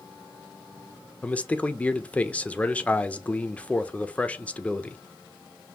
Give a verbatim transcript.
From his thickly bearded face his reddish eyes gleamed forth with a fresh instability.